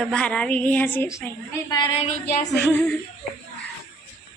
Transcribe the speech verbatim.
બહાર આવી ગયા છે ફાઇનલી બહાર આવી ગયા છે